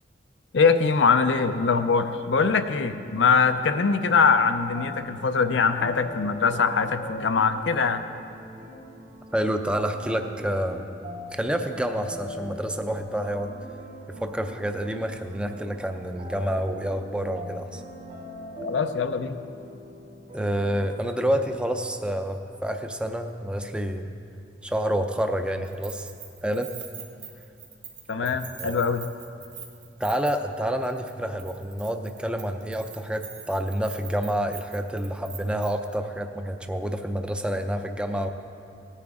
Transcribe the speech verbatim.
ايه يا كيمو، عامل ايه؟ إيه الاخبار؟ بقول لك ايه، ما تكلمني كده عن دنيتك الفتره دي، عن حياتك في المدرسه، حياتك في الجامعه كده يعني. حلو، تعال احكي لك. آه، خلينا في الجامعة احسن عشان المدرسة الواحد بقى هيقعد يفكر في حاجات قديمة. خليني احكي لك عن الجامعة وايه اخبارها وكده احسن. خلاص يلا بينا. آه، انا دلوقتي خلاص، آه، في اخر سنة، ناقص لي شهر واتخرج يعني خلاص. قالت تمام، حلو قوي. تعالى تعالى، انا عندي فكرة حلوة نقعد نتكلم عن ايه اكتر حاجات اتعلمناها في الجامعة، ايه الحاجات اللي حبيناها اكتر، حاجات ما كانتش موجودة في المدرسة لقيناها في الجامعة.